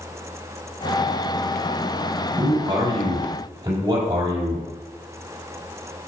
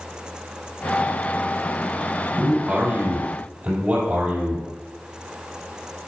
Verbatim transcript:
Who are you, and what are you?